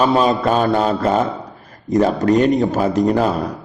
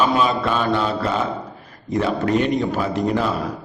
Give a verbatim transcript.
ஆமா கா நா கா இது அப்படியே நீங்கள் பார்த்தீங்கன்னா